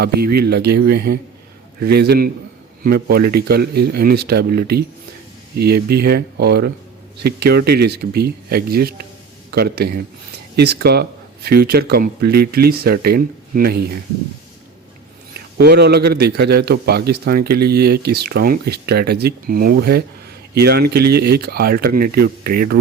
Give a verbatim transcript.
अभी भी लगे हुए हैं। रीजन में पॉलिटिकल इनस्टेबिलिटी ये भी है और सिक्योरिटी रिस्क भी एग्जिस्ट करते हैं। इसका फ्यूचर कंप्लीटली सर्टेन नहीं है। ओवरऑल अगर देखा जाए तो पाकिस्तान के लिए ये एक स्ट्रॉन्ग स्ट्रैटेजिक मूव है, ईरान के लिए एक अल्टरनेटिव ट्रेड